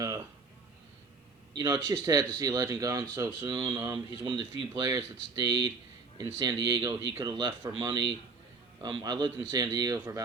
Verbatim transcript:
Uh, you know, it's just sad to see a legend gone so soon. Um, he's one of the few players that stayed in San Diego. He could have left for money. Um, I lived in San Diego for about